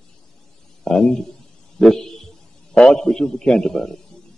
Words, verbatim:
And this Archbishop of Canterbury